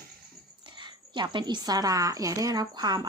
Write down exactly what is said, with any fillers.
อยากเป็นอิสระอยากได้รับความ